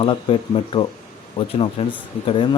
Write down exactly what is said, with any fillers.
Malakpet metro వచ్చినాం friends. ఇక్కడ ఏంటంటే